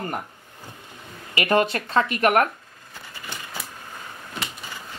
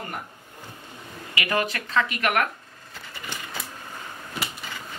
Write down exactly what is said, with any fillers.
না, এটা হচ্ছে খাকি কালার,